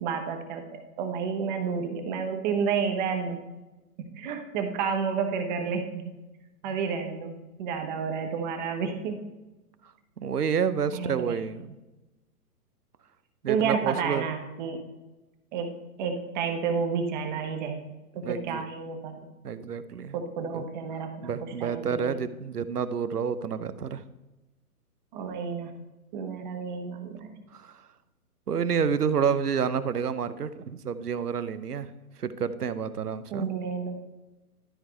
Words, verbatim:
बात बात करते हैं तो भाई मैं दूरी मैं बोलती हूँ, नहीं रहने दो। जब काम होगा फिर कर लेंगे, अभी रहने दो, ज्यादा हो रहा है तुम्हारा अभी। वही है, बेस्ट है नहीं नहीं, वही, जितना यार पता है पॉसिबल। ना कि एक एक टाइम पे वो भी चला ही जाएगा, तो फिर क्या ही वो करना। एग्जैक्टली। खुद खुद होके में रखना कुछ टाइम के बेहतर है, लिए। जित जितना दूर रहो उतना बेहतर है। वही ना, मेरा भी यही मानना है। कोई नहीं, अभी तो थोड़ा मुझे जाना पड़ेगा मार्केट, सब्जियां वगैरह लेनी है। फिर करते हैं बात आराम से, हाँ? ले लो।